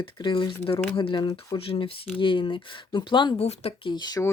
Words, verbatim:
Відкрились дороги для надходження всієї. Ну, план був такий, що